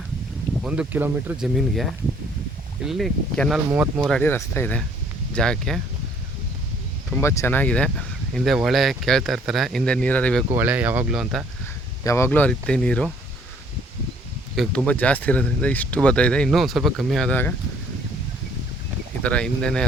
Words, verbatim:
ಒಂದು ಕಿಲೋಮೀಟ್ರ್ ಜಮೀನಿಗೆ. ಇಲ್ಲಿ ಕೆನಲ್ ಮೂವತ್ತ್ಮೂರು ಅಡಿ ರಸ್ತೆ ಇದೆ ಜಾಗಕ್ಕೆ. ತುಂಬ ಚೆನ್ನಾಗಿದೆ. ಹಿಂದೆ ಹೊಳೆ ಕೇಳ್ತಾ ಇರ್ತಾರೆ, ಹಿಂದೆ ನೀರು ಹರಿಬೇಕು ಹೊಳೆ ಯಾವಾಗಲೂ ಅಂತ. ಯಾವಾಗಲೂ ಹರಿಯುತ್ತೆ ನೀರು. ಈಗ ತುಂಬ ಜಾಸ್ತಿ ಇರೋದ್ರಿಂದ ಇಷ್ಟು ಬರ್ತಾಯಿದೆ. ಇನ್ನೂ ಒಂದು ಸ್ವಲ್ಪ ಕಮ್ಮಿ ಆದಾಗ ಈ ಥರ ಹಿಂದೆನೇ